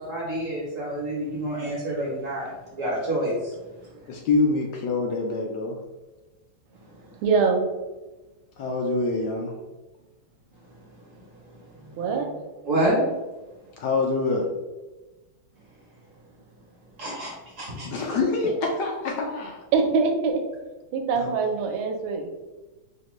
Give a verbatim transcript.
I did, so either you gonna answer it or you're not. You got a choice. Excuse me, close that back door. Yo. How was your way, Yana? What? What? How was your way? He thought somebody was gonna answer it.